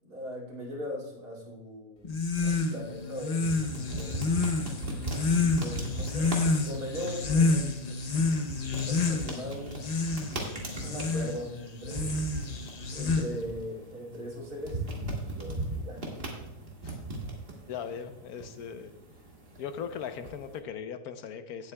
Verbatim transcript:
Ah, que me lleve a su, a su, a su planeta o, o, o no sé, o me lleve a firmar un, un acuerdo entre, entre, entre esos seres. Ya. Ya veo, este, yo creo que la gente no te querería, pensaría que esa